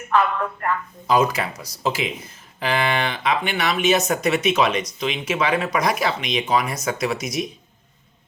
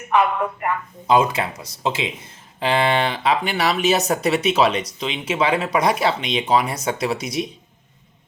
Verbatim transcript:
Out off campus. Out campus, okay. आपने नाम लिया सत्यवती कॉलेज, तो इनके बारे में पढ़ा क्या आपने, ये कौन है सत्यवती जी?